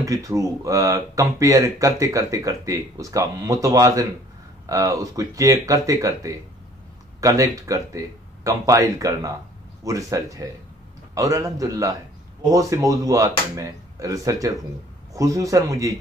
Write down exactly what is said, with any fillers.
के through compare करते करते करते उसका मुतवाजन uh, उसको चेक करते करते कलेक्ट करते कंपाइल करना वो रिसर्च है। और अल्हम्दुलिल्लाह बहुत से मौज़ूआत में मैं रिसर्चर हूँ। खुसूसन मुझे